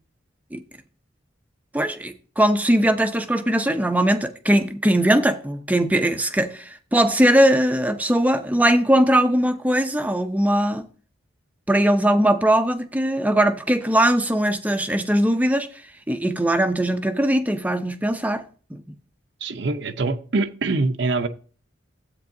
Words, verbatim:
E, pois, e quando se inventa estas conspirações, normalmente quem, quem inventa, quem, pe- se ca- pode ser eh, a pessoa lá encontra alguma coisa, alguma, para eles alguma prova de que. Agora, porque é que lançam estas, estas dúvidas? E, e claro, há muita gente que acredita e faz-nos pensar. Sim, então, em nada.